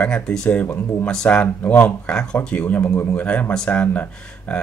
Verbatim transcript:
bán a tê xê vẫn mua Masan, đúng không? Khá khó chịu nha mọi người. Mọi người thấy là Masan là à,